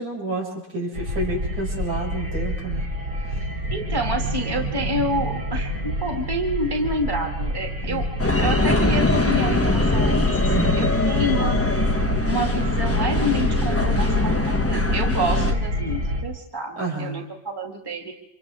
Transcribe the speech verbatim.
Você não gosta, porque ele foi foi meio que cancelado um tempo, né? Então, assim, eu tenho pô, bem bem lembrado. Eh, eu eu até queria a tua opinião em relação a isso, assim, eu tenho uma visão levemente contra o Post Malone. Eu gosto das músicas, tá, eu Aham. não tô falando dele